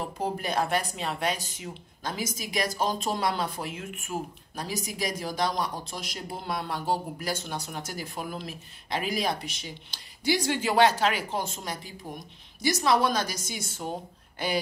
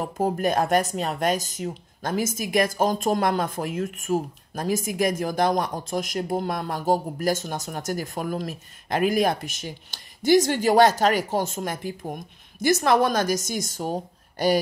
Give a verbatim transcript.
problem, advise me, advise you. Now me still get Unto Mama for YouTube. Now me still get the other one, Untouchable Mama. God will bless you. Now so they follow me. I really appreciate this video. Why I carry a call so my people. This my one that they see so. Uh,